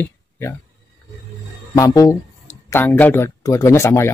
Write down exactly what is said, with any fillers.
ya mampu tanggal dua-duanya sama ya.